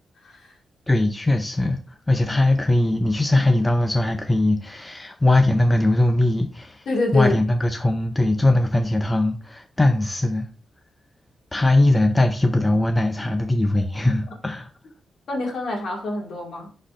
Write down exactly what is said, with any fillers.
对，确实，而且它还可以，你去吃海底捞的时候还可以挖点那个牛肉粒，对对对，挖点那个葱，对，做那个番茄汤，但是它依然代替不了我奶茶的地位。那你喝奶茶喝很多吗？